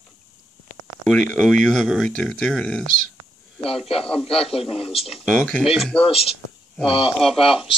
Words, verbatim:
What do you, oh, you have it right there. There it is. No, I'm calculating all this stuff. Okay. May first, uh, about